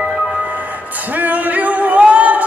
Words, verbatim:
till you